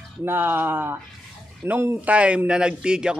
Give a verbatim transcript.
na nung time na nag-take ako